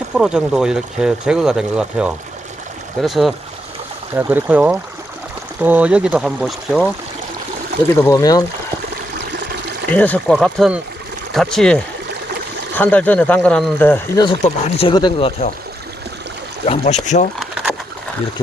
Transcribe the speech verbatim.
십 퍼센트 정도 이렇게 제거가 된 것 같아요. 그래서 자, 그렇고요. 또 여기도 한번 보십시오. 여기도 보면 이 녀석과 같은 같이 한 달 전에 담가 놨는데 이 녀석도 많이 제거된 것 같아요. 한번 보십시오. 이렇게